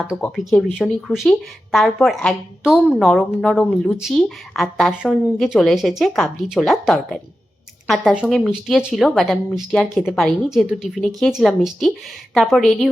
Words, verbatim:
তো কফি খেয়ে ভীষণই খুশি। তারপর একদম নরম নরম লুচি আর তার সঙ্গে চলে এসেছে কাবলি ছোলার তরকারি, আর তার সঙ্গে মিষ্টিও ছিল, বাট আমি মিষ্টি আর খেতে পারিনি যেহেতু টিফিনে খেয়েছিলাম মিষ্টি। তারপর রেডি